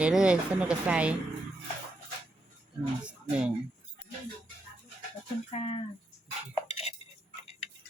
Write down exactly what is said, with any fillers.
เลยสนุกกับใส่หนึ่งขอบคุณค่ะ